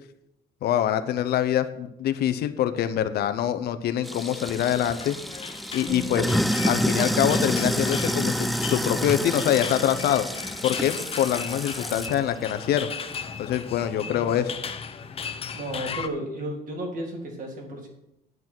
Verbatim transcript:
no, van a tener la vida difícil porque en verdad no, no tienen cómo salir adelante y, y pues al fin y al cabo termina siendo ese como su, su propio destino, o sea, ya está trazado. ¿Por qué? Por las mismas circunstancias en las que nacieron. Entonces, bueno, yo creo eso. No, eso yo, yo no pienso que sea cien por ciento